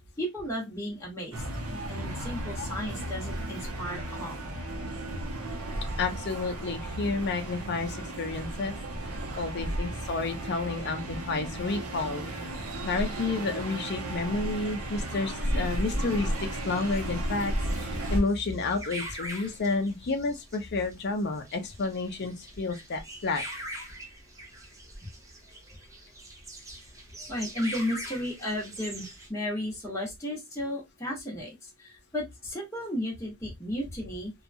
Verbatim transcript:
People love being amazed, and simple science doesn't inspire awe. Absolutely, fear magnifies experiences. Convincing storytelling amplifies recall. Narrative reshape memory. Mysteries, uh, mystery sticks longer than facts. Emotion outweighs reason. Humans prefer drama. Explanations feel that flat. Right, and the mystery of the Mary Celeste still fascinates. But simple mutiny, mutiny